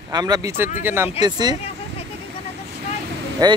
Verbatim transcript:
আমরা বিচের দিকে নামতেছি। এই